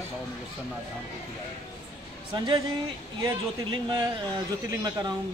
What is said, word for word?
गाँव में विश्वनाथ धाम को किया। संजय जी, ये ज्योतिर्लिंग में ज्योतिर्लिंग में कर रहा हूँ